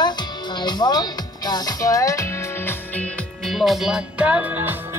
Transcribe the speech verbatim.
Almond, café, blood like that.